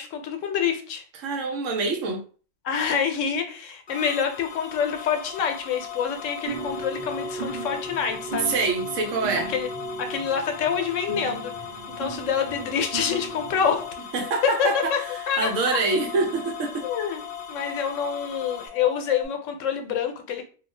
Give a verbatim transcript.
ficou tudo com drift. Caramba, mesmo? Aí é melhor ter o controle do Fortnite. Minha esposa tem aquele controle que é uma edição de Fortnite, sabe? Sei, sei qual é. Aquele, aquele lá tá até hoje vendendo. Então se o dela der drift, a gente compra outro. Adorei. Mas eu não... Eu usei o meu controle branco, aquele